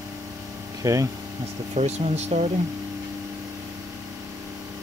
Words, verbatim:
Okay, that's the first one starting.